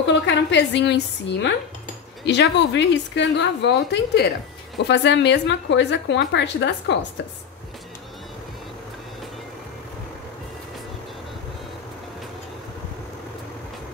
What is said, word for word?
Vou colocar um pezinho em cima e já vou vir riscando a volta inteira. Vou fazer a mesma coisa com a parte das costas.